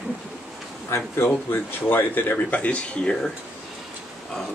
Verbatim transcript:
I'm filled with joy that everybody's here.